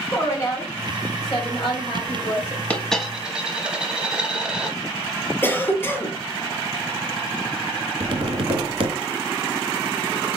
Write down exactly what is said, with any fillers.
Pouring out, said an unhappy voice.